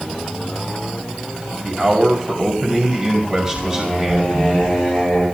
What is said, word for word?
The hour for opening the inquest was at hand.